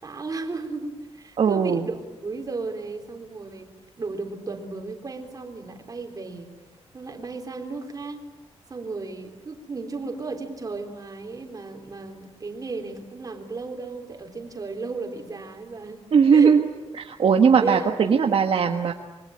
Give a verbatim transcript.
Bão lắm. Ừ. Cứ bị đổi múi giờ này, xong rồi đổi được một tuần vừa mới quen xong thì lại bay về, nó lại bay sang nước khác, xong rồi cứ nhìn chung là cứ ở trên trời hoài ấy, mà mà cái nghề này không làm được lâu đâu, tại ở trên trời lâu là bị già ấy bà. Ủa nhưng mà bà có tính là bà làm